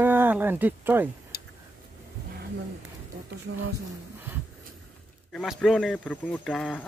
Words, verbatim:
Ah, landit coy. Terus langsung. Oke Mas Bro nih berhubung udah